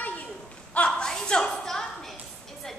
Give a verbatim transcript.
Are you? Oh, Light is darkness. It's a